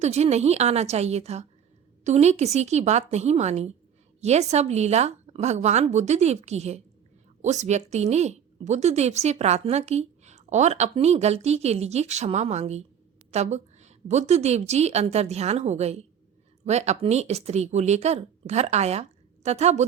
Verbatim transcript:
तुझे नहीं आना चाहिए था। तूने किसी की बात नहीं मानी। यह सब लीला भगवान बुद्धदेव की है। उस व्यक्ति ने बुद्धदेव से प्रार्थना की और अपनी गलती के लिए क्षमा मांगी। तब बुद्धदेव जी अंतर्ध्यान हो गए। वह अपनी स्त्री को लेकर घर आया तथा